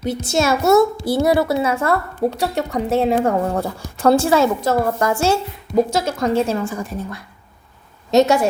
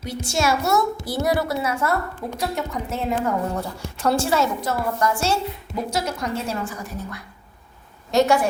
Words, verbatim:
위치하고 in으로 끝나서 목적격 관계대명사가 오는 거죠. 전치사의 목적어가 빠진 목적격 관계대명사가 되는 거야. 여기까지